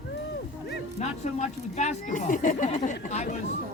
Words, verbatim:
Not so much with basketball. I was